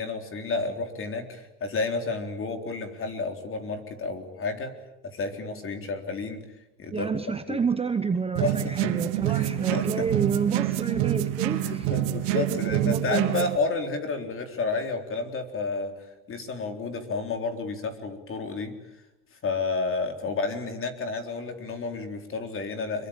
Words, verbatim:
هنا مصريين، لا رحت هناك هتلاقي مثلا جوه كل محل او سوبر ماركت او حاجه هتلاقي فيه مصريين شغالين يعني يقدروا. مش محتاج مترجم ولا محتاج حاجة، انت رايح هتلاقي مصري هناك. بالظبط، لان انت عارف بقى حوار الهجره الغير شرعيه والكلام ده فلسه موجوده، فهم برضو بيسافروا بالطرق دي. ف... ف- وبعدين هناك انا عايز اقول لك ان هم مش بيفطروا زينا، لا